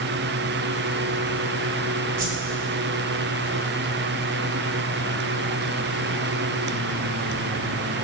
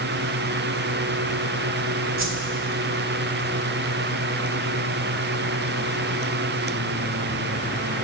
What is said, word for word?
(no speech)